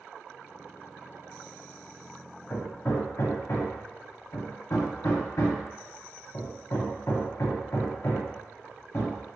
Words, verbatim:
(no speech)